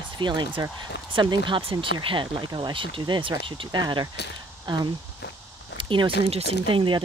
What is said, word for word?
feelings, or something pops into your head like, oh, I should do this or I should do that, or um, you know, it's an interesting thing. The other